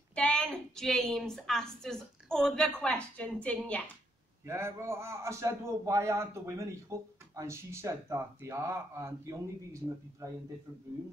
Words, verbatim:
Then James asked us other questions, didn't you? Yeah, well, I, I said, well, why aren't the women equal? And she said that they are, and the only reason that they play in different rooms